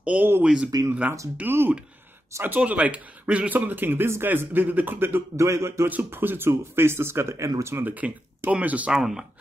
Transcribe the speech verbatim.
always been that dude. So I told you, like, Return of the King, these guys, they, they, they, they, they, were, they were too pussy to face this guy at the end of Return of the King. Don't mess with Sauron, man.